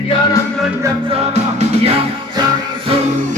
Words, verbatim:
Yanang ganjang sama yang sang